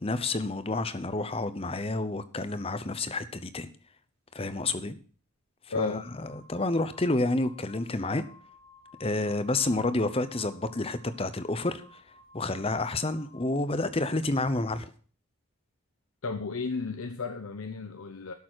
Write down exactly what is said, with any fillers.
نفس الموضوع عشان اروح اقعد معاه واتكلم معاه في نفس الحتة دي تاني. فاهم اقصد ايه؟ اه. فطبعا رحت له يعني واتكلمت معاه. آه، بس المرة دي وافقت ظبط لي الحتة بتاعت الاوفر وخلاها احسن، وبدأت رحلتي معاه يا معلم. طب وايه ال- ايه الفرق ما بين